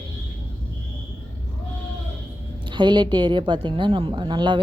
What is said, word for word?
highlight area பார்த்திங்கன்னா நம்ம நல்லாவே